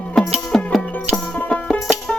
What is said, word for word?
(no speech)